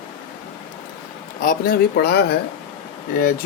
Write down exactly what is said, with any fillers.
आपने अभी पढ़ा है